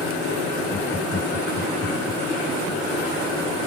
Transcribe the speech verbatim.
(no speech)